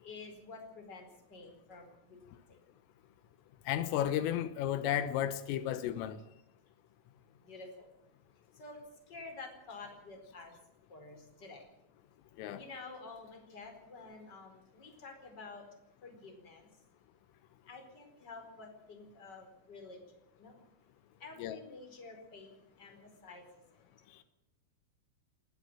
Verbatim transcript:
is what prevents pain from repeating. And forgiving uh, that words keep us human. Beautiful. So let's carry that thought with us for today. Yeah. You know, um, Angket, when um, we talk about forgiveness, I can't help but think of religion. You know, every Yeah. major faith emphasizes it.